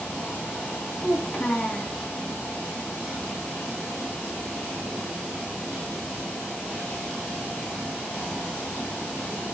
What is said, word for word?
Super.